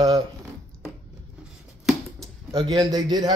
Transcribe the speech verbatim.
Uh, again, they did have